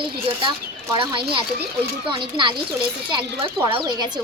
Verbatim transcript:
এই ভিডিওটা করা হয়নি এতদিন, ওই দুটো অনেকদিন আগেই চলে এসেছে, এক দুবার পড়াও হয়ে গেছে।